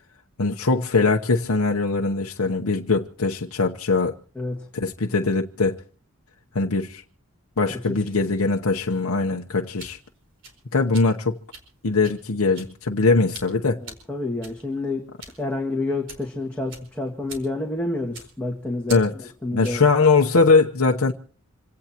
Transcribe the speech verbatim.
Hani çok felaket senaryolarında işte hani bir göktaşı çarpacağı Evet. tespit edilip de hani bir başka bir Kaçış. gezegene taşınma, aynen kaçış. Tabii bunlar çok ileriki gelecek. Ya bilemeyiz tabii de. Ya, tabii yani şimdi herhangi bir göktaşının çarpıp çarpamayacağını bilemiyoruz baktığınızda, Evet. Ya baktığımızda şu yani. an olsa da zaten